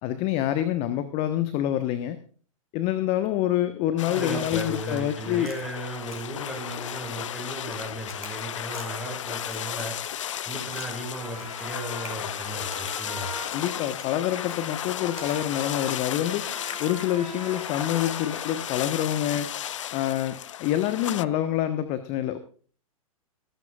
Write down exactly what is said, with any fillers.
அதுக்குன்னு யாரையுமே நம்பக்கூடாதுன்னு சொல்ல வரலைங்க. என்ன இருந்தாலும் ஒரு ஒரு நாள் இல்ல ரெண்டு அப்ப நாளைக்கு நீங்க ஒருக்காவாச்சு நீங்க ஒரு ஊர்ல இருந்தவங்க, உங்க ஃப்ரெண்ட்ஸுங்க எல்லாருமே இருப்பாங்க. இன்னைக்கு ஏன்னா நகரத்துல இருக்கிறதுனால, முன்ன பின்ன அதிகமா உங்கள பத்தி தெரியாதவங்களா இருக்க மாரி இருக்கும் இல்லையா? கண்டிப்பா. பலதரப்பட்ட மக்கள் கூட பழகுற நெலம வருது. அது வந்து ஒரு சில விஷயங்கள்ல சமூகத்திற்கு பழகுறவங்க, ஆ எல்லாருமே நல்லவங்களா இருந்தா பிரச்சனை இல்ல.